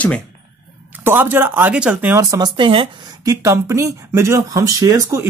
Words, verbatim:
में। तो आप जरा आगे चलते हैं और समझते हैं कि कंपनी में जो हम शेयर्स को